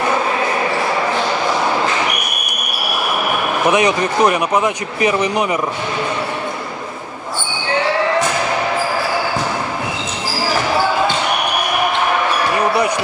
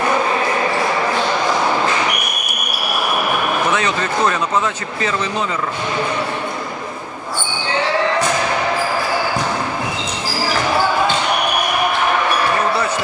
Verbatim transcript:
Подает Виктория. На подаче первый номер.